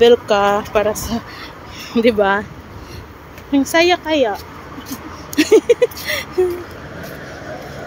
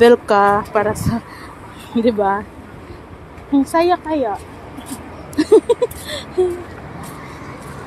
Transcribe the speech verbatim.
mag-gospel ka para sa, di ba? Ang saya kaya.